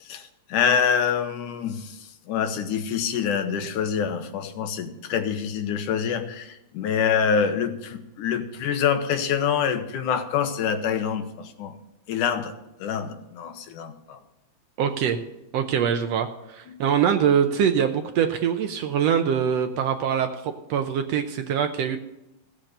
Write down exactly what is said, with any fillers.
Hem, ouais, c'est difficile, heu, de choisir, hein. Franchement, c'est très difficile de choisir. Mais, heu, le p le plus impressionnant et le plus marquant, c'est la Thaïlande, franchement. Et l'Inde. L'Inde. Non, c'est l'Inde, pardon. Ok, ok, ouais, je vois. Et en Inde, euh, tu sais, il y a beaucoup d'a priori sur l'Inde euh, par rapport à la pro- pauvreté, et cetera, qu'il y a eu.